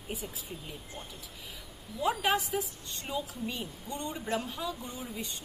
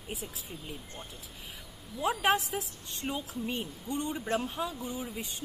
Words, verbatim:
is extremely important. What does this shlok mean? Gurur Brahma, Gurur Vishnu.